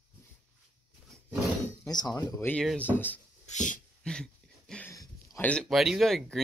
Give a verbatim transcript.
Nice Honda. What year is this? Why is it? Why do you got a green?